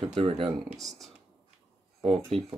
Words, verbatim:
could do against four people.